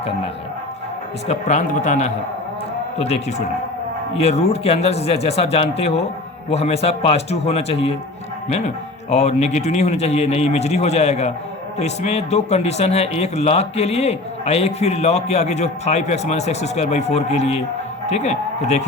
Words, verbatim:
करना है, इसका प्रांत बताना है। तो देखिए स्टूडेंट, ये रूट के अंदर से जैसा आप जानते हो वो हमेशा पॉजिटिव होना चाहिए, है ना, और नेगेटिव नहीं होना चाहिए, नहीं इमेजरी हो जाएगा। तो इसमें दो कंडीशन है, एक लॉग के लिए और एक फिर लॉग के आगे जो five x minus x square by four के लिए, ठीक है। तो देखिए